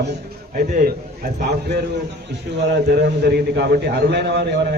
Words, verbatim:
అయితే అది software issue వల్ల జరగడం జరిగింది కాబట్టి అర్హులైన వారు ఎవరైనా